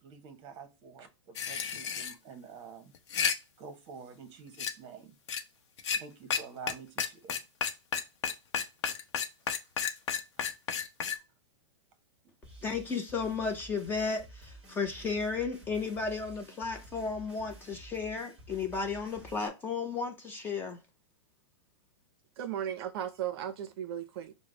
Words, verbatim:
believing God for the blessings and, and uh, go forward in Jesus' name. Thank you for allowing me to share. Thank you so much, Yvette, for sharing. Anybody on the platform want to share? Anybody on the platform want to share? Good morning, Apostle. I'll just be really quick.